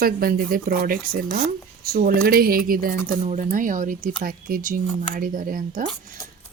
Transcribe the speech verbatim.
Super ಬಂದಿದೆ products ಎಲ್ಲ. So ಒಳಗಡೆ ಹೇಗಿದೆ ಅಂತ ನೋಡೋಣ, ಯಾವ ರೀತಿ ಪ್ಯಾಕೇಜಿಂಗ್ ಮಾಡಿದ್ದಾರೆ ಅಂತ.